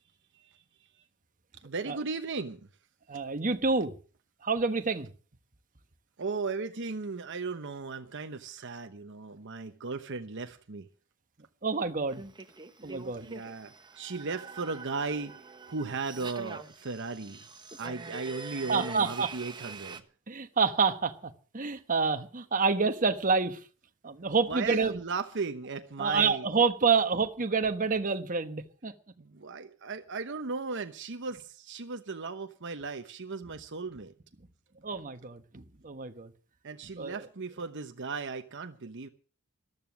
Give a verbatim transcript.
Very Uh, good evening. uh, you too. How's everything? Oh, everything, I don't know. I'm kind of sad, you know. My girlfriend left me. Oh my God. Oh my God. Yeah. She left for a guy who had a Ferrari. I, I only own a Maruti eight hundred. uh, I guess that's life. Um, hope you Why are get you a laughing at uh, my hope uh, hope you get a better girlfriend. why I, I don't know, and she was she was the love of my life. She was my soulmate. Oh my God. Oh my God. And she Uh, left me for this guy. I can't believe.